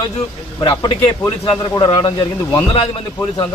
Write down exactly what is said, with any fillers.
రోజు మరి అప్పటికే పోలీసులందరూ కూడా రావడం జరిగింది. వందలాది మంది పోలీసులు